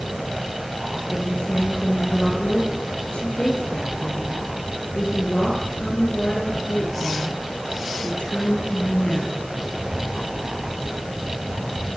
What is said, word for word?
Return to the